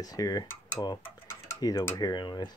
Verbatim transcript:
It's here. Well, he's over here anyways.